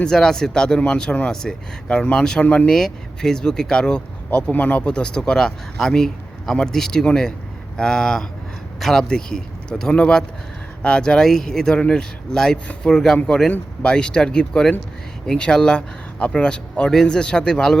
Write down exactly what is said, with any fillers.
যারা আছে তাদের মান সম্মান আছে, কারণ মান সম্মান নিয়ে ফেসবুকে কারো অপমান অপদস্থ করা আমি আমার দৃষ্টিকোণে খারাপ দেখি। তো ধন্যবাদ যারাই এই ধরনের লাইভ প্রোগ্রাম করেন বা স্টার গিফট করেন। ইনশাআল্লাহ আপনারা অডিয়েন্সের সাথে ভালো